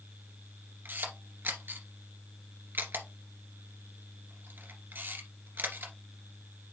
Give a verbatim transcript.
(no speech)